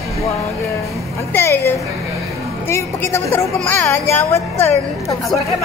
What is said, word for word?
Wah, ante. Di pakita mo sa rupa ma, nyawat turn.